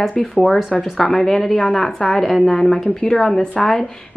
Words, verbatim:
as before, so I've just got my vanity on that side and then my computer on this side.